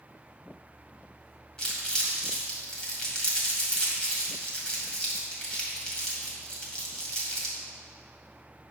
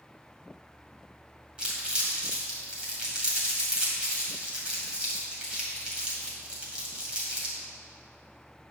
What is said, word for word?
(no speech)